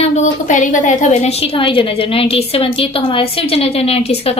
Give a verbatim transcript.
हम लोगों को पहले ही बताया था बैलेंस शीट हमारी जनरल जर्नल एंट्रीज से बनती है, तो हमारा सिर्फ जनरल जर्नल एंट्रीज का